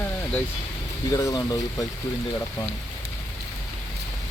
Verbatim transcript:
ഈ കിടക്കുന്നുണ്ടോ ഒരു പരിപ്പൂരിൻ്റെ കിടപ്പാണ്.